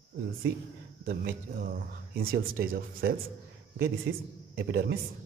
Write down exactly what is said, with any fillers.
we will see the uh, initial stage of cells. Okay, this is epidermis.